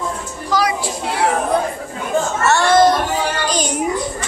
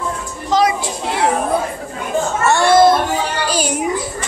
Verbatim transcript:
part two of in